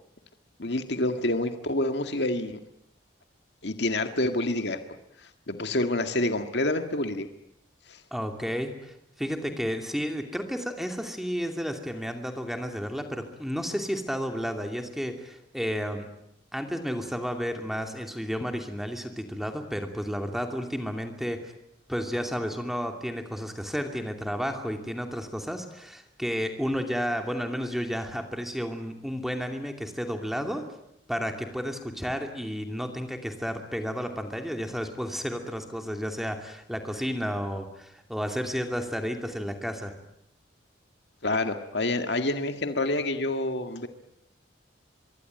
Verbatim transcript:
Guilty Crown tiene muy poco de música y, y tiene harto de política después. Después se vuelve una serie completamente política. Ok. Fíjate que sí, creo que esa, esa sí es de las que me han dado ganas de verla, pero no sé si está doblada. Y es que eh, antes me gustaba ver más en su idioma original y subtitulado, pero pues la verdad últimamente, pues ya sabes, uno tiene cosas que hacer, tiene trabajo y tiene otras cosas que uno ya, bueno, al menos yo ya aprecio un, un buen anime que esté doblado para que pueda escuchar y no tenga que estar pegado a la pantalla. Ya sabes, puedo hacer otras cosas, ya sea la cocina o, o hacer ciertas tareitas en la casa. Claro, hay, hay animes que en realidad que yo